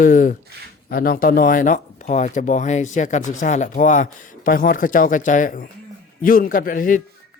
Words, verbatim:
คือน้องเต้าน้อยเนาะพอจะบอกให้เสียการศึกษาแหละเพราะว่าไปฮอดเขาเจ้าก็ใจยุ่นกันเป็นอาทิตย์